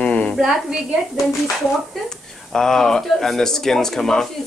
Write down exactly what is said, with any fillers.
Mm. Black we get, then we soft. Oh, and the skins come off.